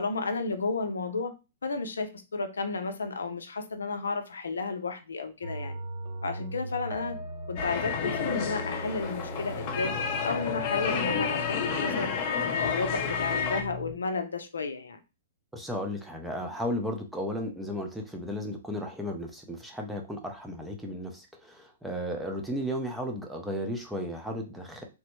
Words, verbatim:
طالما أنا اللي جوّه الموضوع، فأنا مش شايفة الصورة كاملة مثلًا أو مش حاسة إن أنا هاعرف أحلّها لوحدي أو كده يعني. فعشان كده فعلًا أنا كنت عايزاك تساعدني إن أنا أحل المشكلة قدّام، أو إن أنا أحاول إن أنا أخلّي التواصل بتاع الزهق والملل ده شوية يعني. بُصّي هاقول لِك حاجة، آآ حاولي برضُك أولًا زي ما قُلت لِك في البداية لازم تكوني رحيمة بنفسِك، ما فيش حد هيكون أرحم عليكِ من نفسِك. آآ الروتين اليومي حاولي تج غيّريه شوية، حاولي تدخ